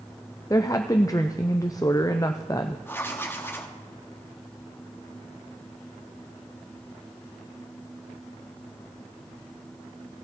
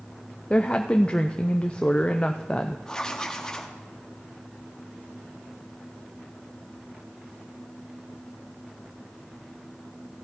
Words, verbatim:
There had been drinking and disorder enough then.